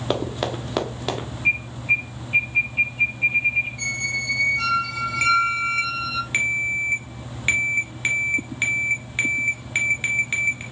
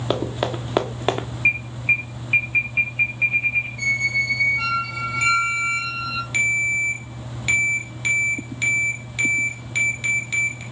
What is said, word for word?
(no speech)